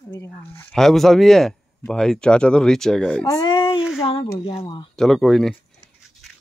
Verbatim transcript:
अभी दिखाऊंगा। हायाबुसा भी है भाई, चाचा तो रिच है गाइस। अरे ये जाना भूल गया वहाँ। चलो कोई नहीं।